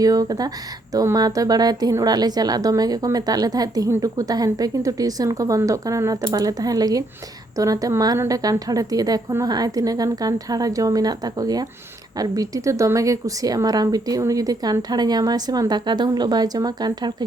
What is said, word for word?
ᱠᱟᱫᱟ ᱛᱚ ᱢᱟ ᱛᱚᱭ ᱵᱟᱲᱟᱭ ᱛᱤᱦᱤᱧ ᱚᱲᱟᱜ ᱞᱮ ᱪᱟᱞᱟᱜ ᱫᱚᱢᱮ ᱜᱮᱠᱚ ᱢᱮᱛᱟᱜ ᱞᱮ ᱛᱟᱦᱮᱸᱫ ᱛᱤᱦᱤᱧ ᱴᱩᱠᱩ ᱛᱟᱦᱮᱱ ᱯᱮ ᱠᱤᱱᱛᱩ ᱴᱤᱭᱩᱥᱚᱱ ᱠᱚ ᱵᱚᱱᱫᱚᱜ ᱠᱟᱱᱟ ᱚᱱᱟᱛᱮ ᱵᱟᱞᱮ ᱛᱟᱦᱮᱱ ᱞᱟᱹᱜᱤᱫ ᱛᱚ ᱚᱱᱟᱛᱮ ᱢᱟ ᱱᱚᱰᱮ ᱠᱟᱱᱴᱷᱟᱲᱮ ᱛᱤᱭᱳᱜ ᱮᱫᱟ ᱮᱠᱷᱚᱱᱳ ᱦᱟᱸᱜ ᱛᱤᱱᱟᱹᱜ ᱜᱟᱱ ᱠᱟᱱᱴᱷᱟᱲ ᱡᱚ ᱢᱮᱱᱟᱜ ᱛᱟᱠᱚ ᱜᱮᱭᱟ ᱟᱨ ᱵᱤᱴᱤ ᱫᱚ ᱫᱚᱢᱮ ᱜᱮ ᱠᱩᱥᱤᱭᱟᱜᱼᱟ ᱢᱟᱨᱟᱝ ᱵᱤᱴᱤ ᱩᱱᱤ ᱡᱩᱫᱤ ᱠᱟᱱᱴᱷᱟᱲᱮ ᱧᱟᱢᱟᱭ ᱥᱮ ᱵᱟᱝ ᱫᱟᱠᱟ ᱫᱚ ᱩᱱ ᱦᱤᱞᱳᱜ ᱵᱟᱭ ᱡᱚᱢᱟ ᱠᱟᱱᱴᱷᱟᱲ